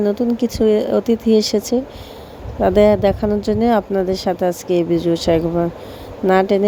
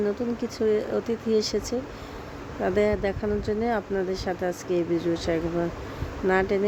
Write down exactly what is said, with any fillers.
নতুন কিছু অতিথি এসেছে, তাদের দেখানোর জন্য আপনাদের সাথে আজকে এই ভিডিওটা একবার না টেনে